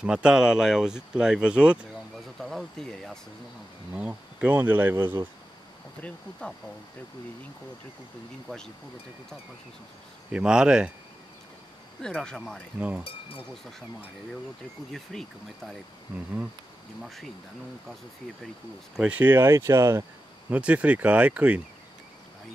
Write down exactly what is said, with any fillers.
Matala l-ai auzit, l-ai văzut? Eu am văzut alaltieri, astăzi nu am văzut. Nu? Pe unde l-ai văzut? Au trecut apa, au trecut de dincolo, au trecut pe dincoaș de pur, au trecut apa și sus. E mare? Nu era așa mare. Nu. Nu a fost așa mare. Eu l-au trecut de frică mai tare uh-huh. de mașini, dar nu ca să fie periculos. Păi și aici nu ți-e frică, ai câini.